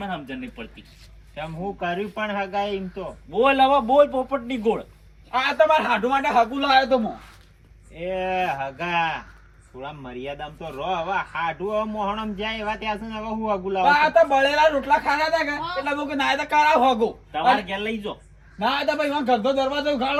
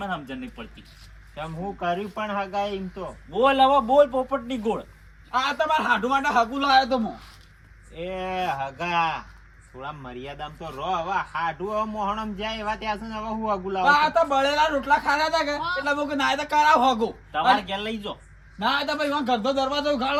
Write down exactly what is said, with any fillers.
મને સમજણ નહીં પડતી. તમ હું કર્યું પણ હગાય એમ તો બોલ હવે બોલ પોપટની ગોળ. આ તમારા હાડુ માટે હગુ લાવ્યો તો મો. એ હગા થોડા મર્યાદામાં તો રહો. હવે હાડુ હવે મોહણમ જાય એવા ત્યાં સુધી હવે હું હગુ લાવું. આ તો બળેલા રોટલા ખાના હતા કે એટલે બહુ નાય તો કરાવ હગુ તમારે ઘેર લઈ જો. ના તો ભાઈ ગંધો દરવાજો ઉઘાડો